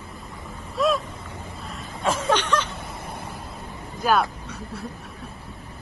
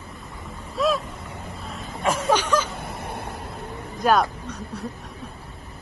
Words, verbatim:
じゃあ